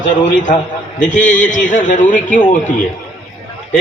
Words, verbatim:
ज़रूरी था। देखिए ये चीज़ें ज़रूरी क्यों होती है।